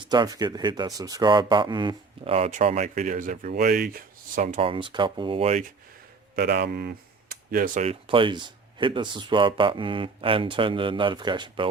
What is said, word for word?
don't forget to hit that subscribe button. I try and make videos every week, sometimes a couple a week. But um, yeah, so please hit the subscribe button and turn the notification bell